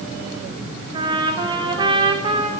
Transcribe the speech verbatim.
(no speech)